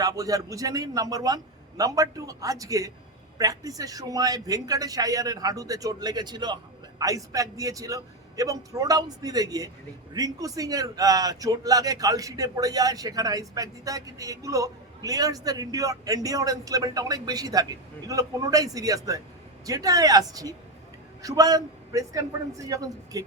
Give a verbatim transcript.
তা বোঝার বুঝে নিন, নাম্বার ওয়ান। নাম্বার টু, আজকে প্র্যাকটিসের সময় ভেঙ্কটেশ আইয়ারের হাঁটুতে চোট লেগেছিল, আইস প্যাক দিয়েছিল এবং থ্রো ডাউন্স দিতে গিয়ে রিঙ্কু সিং এর চোট লাগে, কালশিটে পড়ে যায়, সেখানে আইস প্যাক দিতে হয়। কিন্তু এগুলো প্লেয়ার্সদের এন্ডিওরেন্স লেভেলটা অনেক বেশি থাকে, এগুলো কোনোটাই সিরিয়াস নয়। যেটাই আসছি, সুভায়ন প্রেস কনফারেন্সে যখন